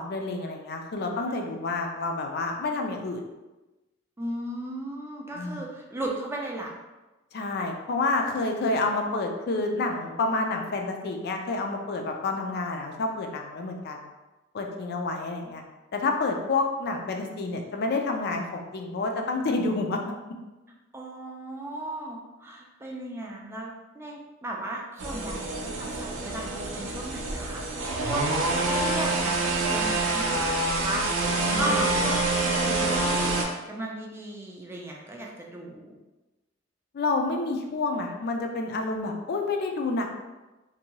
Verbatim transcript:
เดินเล็งอะไรอย่างเงี้ยคือเราตั้งใจดูมากเราแบบว่าไม่ทำอย่างอื่นอืมก็คืออืมหลุดเข้าไปเลยล่ะใช่เพราะว่าเคยเคยเอามาเปิดคือหนังประมาณหนังแฟนตาซีอย่างเงี้ยเคยเอามาเปิดแบบตอนทำงานอะชอบเปิดหนังไว้เหมือนกันเปิดทิ้งเอาไว้อะไรอย่างเงี้ยแต่ถ้าเปิดพวกหนังแฟนตาซีเนี่ยจะไม่ได้ทำงานของจริงเพราะว่าจะตั้งใจดูมากอ๋อเป็นอย่างงั้นแล้วในแบบว่าส่วนใหญ่ที่สะสมเวลาดูเป็นช่วงไหนคะช่วงแบบเครียดแบบอารมณ์ดีๆหรือว่าเออช่วงที่โอเคกำลังดีๆอะไรอย่างเงี้ยก็อยากจะดูเราไม่มีช่วงนะมันจะเป็นอารมณ์แบบอุ๊ยไม่ได้ดูหนัง